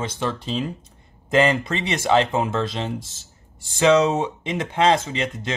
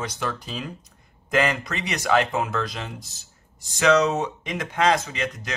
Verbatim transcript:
iOS thirteen than previous iPhone versions. So in the past, what you had to do